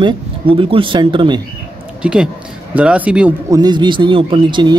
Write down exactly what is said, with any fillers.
में वो बिल्कुल सेंटर में, ठीक है, ज़रा सी भी उन्नीस बीस नहीं है, ऊपर नीचे नहीं है।